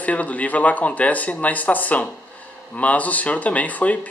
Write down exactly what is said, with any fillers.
A Feira do Livro ela acontece na estação, mas o senhor também foi